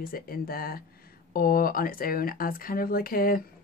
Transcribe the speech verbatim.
use it in there or on its own as kind of like a